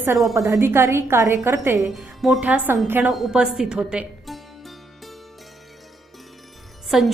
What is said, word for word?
सर्व पदाधिकारी कार्यकर्ते मोठ्या संख्येने उपस्थित होते।